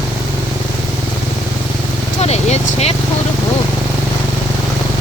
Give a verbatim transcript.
Tja, det är ett kärt hår och hår.